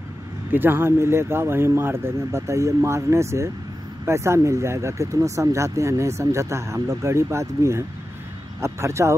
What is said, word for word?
कि जहाँ मिलेगा वहीं मार देंगे। बताइए, मारने से पैसा मिल जाएगा, कितना समझाते हैं नहीं समझाता है। हम लोग गरीब आदमी हैं, अब खर्चा